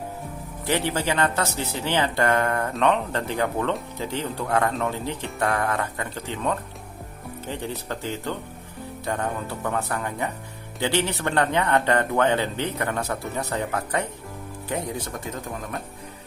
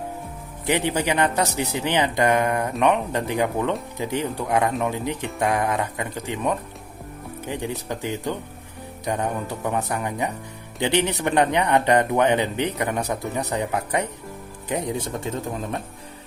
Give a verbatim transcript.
Oke, di bagian atas di sini ada nol dan tiga puluh. Jadi untuk arah nol ini kita arahkan ke timur. Oke, jadi seperti itu cara untuk pemasangannya. Jadi ini sebenarnya ada dua L N B karena satunya saya pakai. Oke, jadi seperti itu teman-teman.